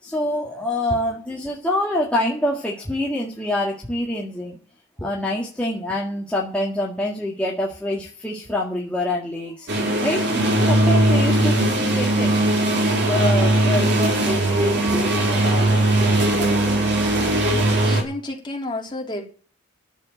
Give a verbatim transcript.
So uh, this is all a kind of experience we are experiencing. A nice thing, and sometimes sometimes we get a fresh fish from river and lakes, right? Sometimes we used to visit places, uh, uh, rivers, lakes, where we used to uh, Even chicken also they